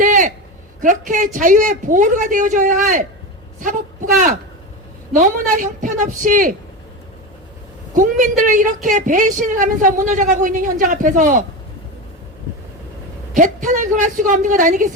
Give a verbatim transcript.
때 그렇게 자유의 보루가 되어줘야 할 사법부가 너무나 형편없이 국민들을 이렇게 배신을 하면서 무너져가고 있는 현장 앞에서 개탄을 금할 수가 없는 것 아니겠습니까?